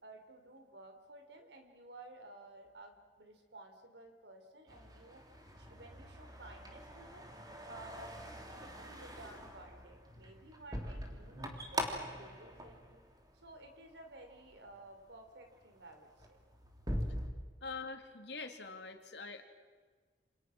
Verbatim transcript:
uh, to do work for them, and you are uh, a responsible person, and you when you show kindness to them, uh, you learn one day, maybe one day you will not they will help you. So it is a very uh, perfect thing, I would say. Uh, yes, uh, it's I